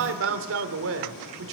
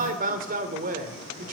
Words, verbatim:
Bounced out of the way.